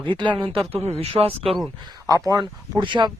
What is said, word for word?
बघितल्यानंतर तुम्ही विश्वास करून आपण पुढच्या